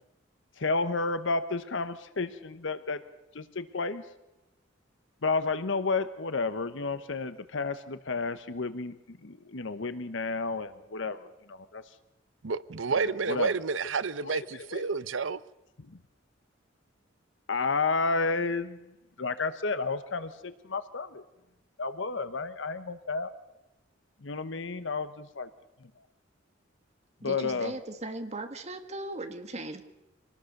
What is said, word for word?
tell her about this conversation that, that just took place. But I was like, you know what? Whatever. You know what I'm saying? The past is the past. She with me, you know, with me now and whatever. You know, that's. But, but wait a minute, whatever. wait a minute. How did it make you feel, Joe? I, like I said, I was kind of sick to my stomach. I was. I ain't, I ain't gonna cap. You know what I mean? I was just like, you know. But, did you stay uh, at the same barbershop though, or did you change?